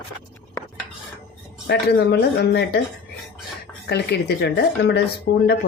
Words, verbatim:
Batter നമ്മൾ നന്നായിട്ട് കലക്കിയെടുത്തിട്ടുണ്ട്. നമ്മുടെ സ്പൂണിൻ്റെ